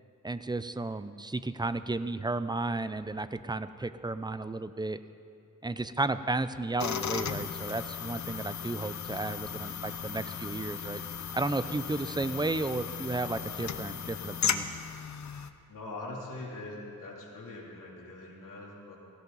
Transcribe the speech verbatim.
and just um she could kind of give me her mind, and then I could kind of pick her mind a little bit, and just kind of balance me out in a way, right? So that's one thing that I do hope to add within like the next few years, right? I don't know if you feel the same way or if you have like a different different opinion. No, honestly, it that's really a good idea that you have, but